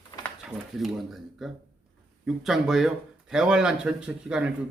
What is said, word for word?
잡아 데리고 간다니까. 육 장 뭐예요? 대환란 전체 기간을 주